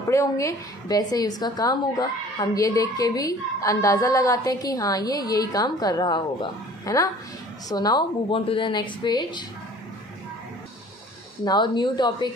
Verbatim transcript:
कपड़े होंगे वैसे ही उसका काम होगा। हम ये देख के भी अंदाज़ा लगाते हैं कि हाँ ये यही काम कर रहा होगा, है ना। So now move on to the next page. Now new topic